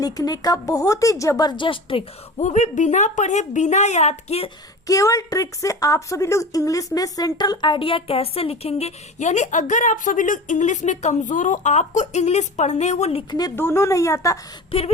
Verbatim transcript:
लिखने का बहुत ही जबरदस्त ट्रिक, वो भी बिना पढ़े बिना याद किए केवल ट्रिक से आप सभी लोग इंग्लिश में सेंट्रल आइडिया कैसे लिखेंगे। यानी अगर आप सभी लोग इंग्लिश में कमजोर हो, आपको इंग्लिश पढ़ने वो लिखने दोनों नहीं आता, फिर भी